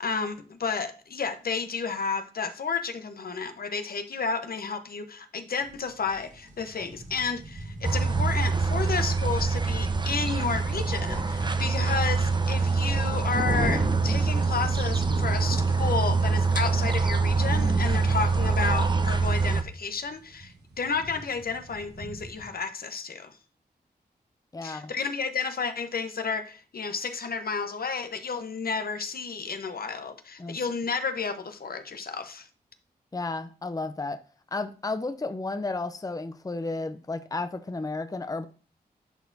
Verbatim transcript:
Um, but yeah, they do have that foraging component where they take you out and they help you identify the things. And it's important for those schools to be in your region, because if you are taking classes for a school that is outside of your region and they're talking about herbal identification, they're not going to be identifying things that you have access to. Yeah. They're going to be identifying things that are, you know, six hundred miles away that you'll never see in the wild, mm. that you'll never be able to forage yourself. Yeah, I love that. I've, I looked at one that also included like African American herb,